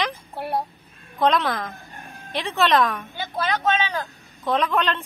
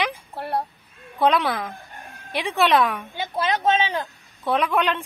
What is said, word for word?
குளமா? எது குளம்? கொலை கோலன்னு